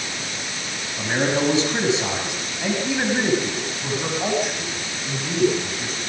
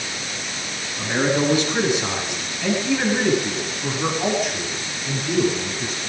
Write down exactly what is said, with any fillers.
America was criticized and even ridiculed for her altruism in dealing with this